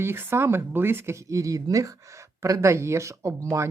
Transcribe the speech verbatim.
своїх самих близьких і рідних предаєш, обманюєш.